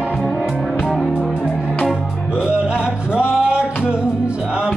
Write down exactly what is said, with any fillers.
But I cry 'cause I'm